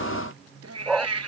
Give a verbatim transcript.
(no speech)